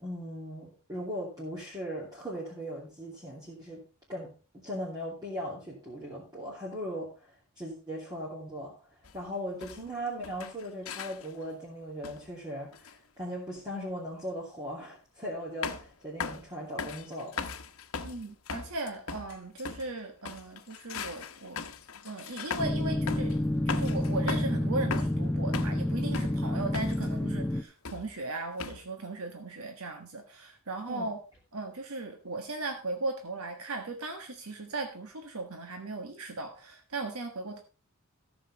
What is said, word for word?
嗯，如果不是特别特别有激情，其实更真的没有必要去读这个博，还不如直接出来工作。然后我就听他描述的就是他的读博的经历，我觉得确实感觉不像是我能做的活儿，所以我就决定出来找工作了。嗯，而且嗯，就是嗯，就是我我嗯，因因为因为就是就是我我认识很多人都是读博的嘛，也不一定是朋友，但是可能就是同学啊，或者说同学同学这样子。然嗯后嗯，就是我现在回过头来看，就当时其实在读书的时候可能还没有意识到，但是我现在回过头。